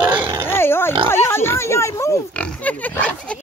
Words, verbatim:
Hey, oi, oi, oi, oi, oi, move.